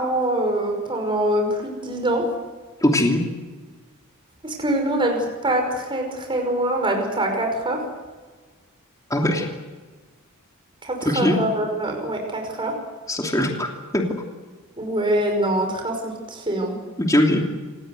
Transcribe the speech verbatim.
euh, pendant euh, plus de dix ans. Ok. Parce que nous, on n'habite pas très très loin, on habite à quatre heures. Ah ouais. quatre Ok. heures, euh, ouais, quatre heures. Ça fait long. Ouais, non, en train, c'est vite fait, hein. Ok, ok.